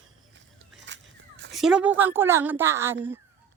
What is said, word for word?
Sinubukan ko lang ang daan.